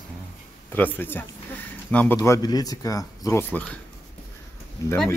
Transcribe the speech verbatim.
Здравствуйте. Нам бы два билетика взрослых для музея.